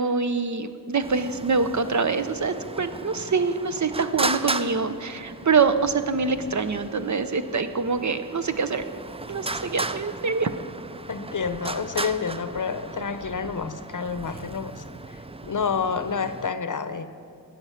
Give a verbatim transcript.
y después me busca otra vez, o sea, es súper, no sé, no sé, está jugando conmigo, pero, o sea, también le extraño, entonces está ahí como que no sé qué hacer, no sé qué hacer, en serio. Entiendo, en serio entiendo, pero tranquila nomás, calma nomás. No, no es tan grave.